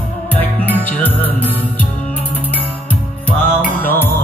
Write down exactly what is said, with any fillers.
cách chờ nghìn trùng pháo đỏ